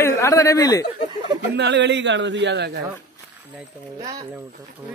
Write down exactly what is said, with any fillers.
അടുത്ത നബിയില് ഇന്നാള് കളി കാണുന്നത് ചെയ്യാതാക്കാൻ